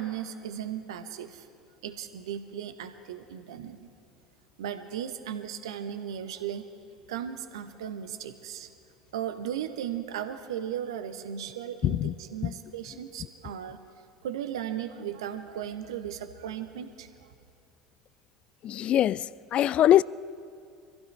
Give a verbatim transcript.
Mindfulness isn't passive, it's deeply active internal. But this understanding usually comes after mistakes. Or do you think our failure are essential in teaching us patience, or could we learn it without going through disappointment? Yes, I honestly